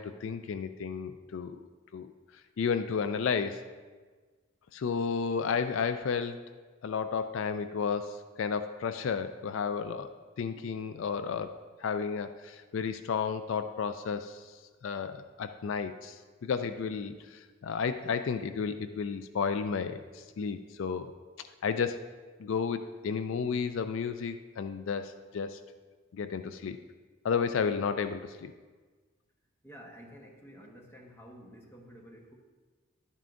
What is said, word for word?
to think anything, to to even to analyze. So i i felt a lot of time it was kind of pressure to have a lot thinking, or, or having a very strong thought process uh, at nights, because it will uh, i i think it will it will spoil my sleep. So I just go with any movies or music and just just get into sleep. Otherwise I will not able to sleep. Yeah, I can actually understand how discomfortable it